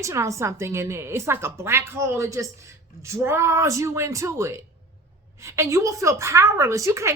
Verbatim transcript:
on something and it's like a black hole. It just draws you into it. And you will feel powerless. You can't